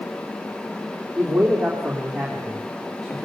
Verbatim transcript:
You've waited up for me, haven't you?